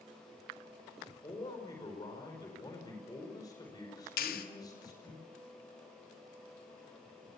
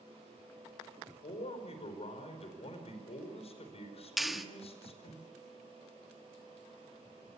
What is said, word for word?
Or we've arrived at one of the oldest of the extremists